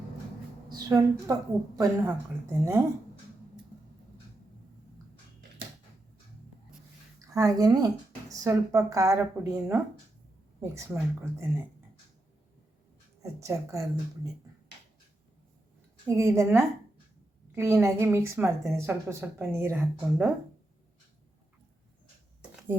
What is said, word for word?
ಸ್ವಲ್ಪ ಉಪ್ಪನ್ನು ಹಾಕ್ಕೊಳ್ತೇನೆ. ಹಾಗೆಯೇ ಸ್ವಲ್ಪ ಖಾರ ಪುಡಿಯನ್ನು ಮಿಕ್ಸ್ ಮಾಡ್ಕೊಳ್ತೇನೆ, ಅಚ್ಚ ಖಾರದ ಪುಡಿ. ಈಗ ಇದನ್ನು ಕ್ಲೀನಾಗಿ ಮಿಕ್ಸ್ ಮಾಡ್ತೇನೆ ಸ್ವಲ್ಪ ಸ್ವಲ್ಪ ನೀರು ಹಾಕ್ಕೊಂಡು.